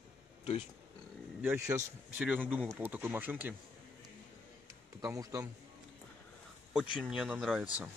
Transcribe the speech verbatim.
То есть я сейчас серьезно думаю по поводу такой машинки, потому что очень мне она нравится.